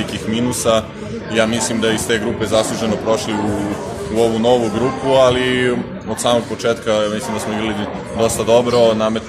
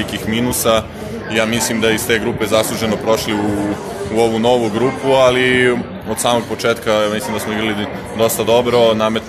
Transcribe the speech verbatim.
minusa. Ja mislim da iz te grupe zasluženo prošli u, u ovu novu grupu, ali od samog početka mislim da smo igrali dosta dobro, namet,